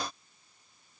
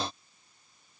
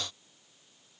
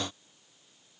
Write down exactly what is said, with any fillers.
(no speech)